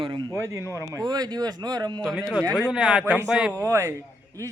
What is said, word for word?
કોઈ દી નો રમાય, કોઈ દિવસ નો રમવો. તો મિત્રો જોયું ને આ ધમભાઈ હોય